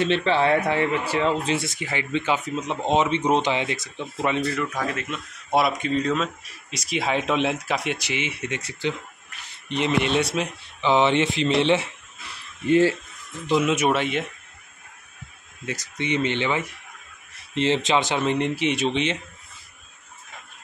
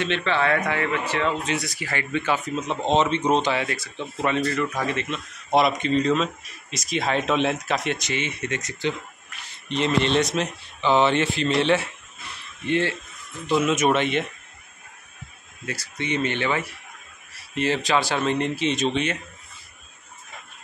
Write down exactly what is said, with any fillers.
मेरे पे आया था ये बच्चा, उस दिन से इसकी हाइट भी काफ़ी मतलब और भी ग्रोथ आया, देख सकते हो। पुरानी वीडियो उठा के देखना और आपकी वीडियो में इसकी हाइट और लेंथ काफ़ी अच्छी है, ये देख सकते हो। ये मेल है इसमें और ये फीमेल है, ये दोनों जोड़ा ही है, देख सकते हो। ये मेल है भाई, ये अब चार चार महीने इनकी एज हो गई है।